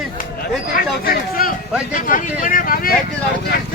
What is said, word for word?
तेहतीस चौतीस पैंतीस छत्तीस पैंतीस अडतीस